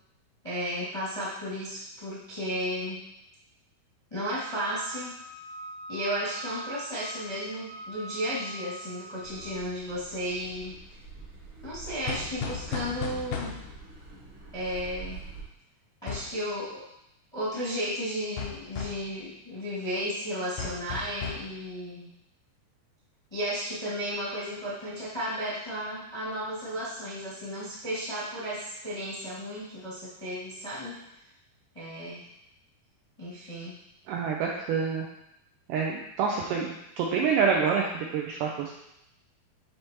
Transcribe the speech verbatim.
é, em passar por isso, porque não é fácil e eu acho que é um processo mesmo do dia a dia, assim, do cotidiano, de você ir, não sei, acho que buscando, é, acho que o, outros jeitos de, de viver e se relacionar e, e acho que também uma coisa importante é estar aberto a, a novas relações, assim, não se fechar por essa experiência ruim que você teve, sabe? É, enfim. Ah, é bacana. É, nossa, foi, tô bem melhor agora, depois de falar com você.